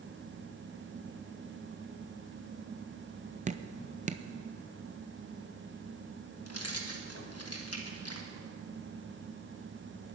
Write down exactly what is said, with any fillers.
(no speech)